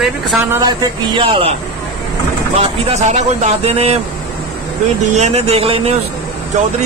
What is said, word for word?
ਇਹ ਵੀ ਕਿਸਾਨਾਂ ਦਾ ਇੱਥੇ ਕੀ ਹਾਲ ਆ। ਬਾਕੀ ਦਾ ਸਾਰਾ ਕੁਝ ਦੱਸਦੇ ਨੇ, ਤੁਸੀਂ ਡੀਐਨਏ ਦੇਖ ਲੈਂਦੇ ਹੋ। ਚੌਧਰੀ